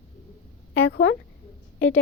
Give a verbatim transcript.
এখন এটা